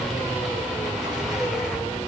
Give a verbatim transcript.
(no speech)